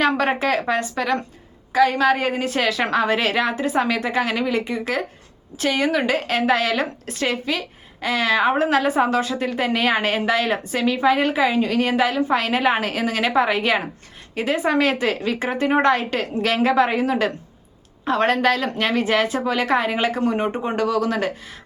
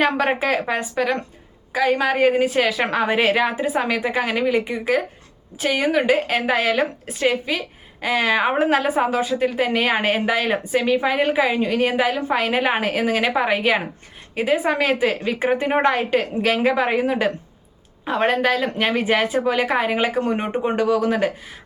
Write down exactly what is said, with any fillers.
നമ്പറൊക്കെ പരസ്പരം കൈമാറിയതിന് ശേഷം അവർ രാത്രി സമയത്തൊക്കെ അങ്ങനെ വിളിക്കുകയൊക്കെ ചെയ്യുന്നുണ്ട്. എന്തായാലും സ്റ്റെഫി അവൾ നല്ല സന്തോഷത്തിൽ തന്നെയാണ്. എന്തായാലും സെമി ഫൈനൽ കഴിഞ്ഞു, ഇനി എന്തായാലും ഫൈനലാണ് എന്നിങ്ങനെ പറയുകയാണ്. ഇതേ സമയത്ത് വിക്രത്തിനോടായിട്ട് ഗംഗ പറയുന്നുണ്ട്, അവൾ എന്തായാലും ഞാൻ വിചാരിച്ച പോലെ കാര്യങ്ങളൊക്കെ മുന്നോട്ട് കൊണ്ടുപോകുന്നുണ്ട്.